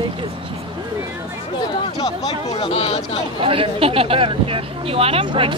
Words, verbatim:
Tough fight for it up there. Let's go. You want him?